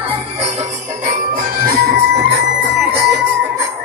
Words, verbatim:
(no speech)